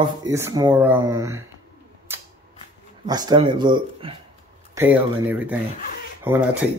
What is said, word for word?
It's more, um, my stomach look pale and everything when I take